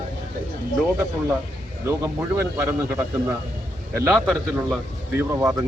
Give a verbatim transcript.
ലോകത്തുള്ള ലോകം മുഴുവൻ പരന്നു കിടക്കുന്ന എല്ലാ തരത്തിലുള്ള തീവ്രവാദങ്ങളും